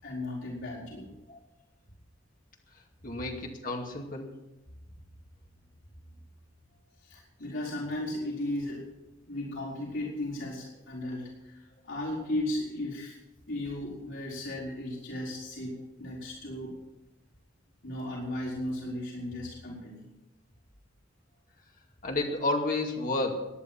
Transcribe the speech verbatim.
and not a badge. You make it sound simple. Because sometimes it is we complicate things as adult. All kids, if you were said, is just sit next to, no advice, no solution, just company. And it always worked.